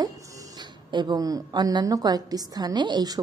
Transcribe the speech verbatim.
এবং অন্যান্য কয়েকটি স্থানে এই